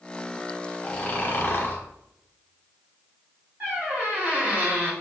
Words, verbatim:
(no speech)